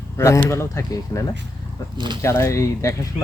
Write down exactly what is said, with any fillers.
রাতের বেলাও থাকে এখানে না, যারা এই দেখাশোনা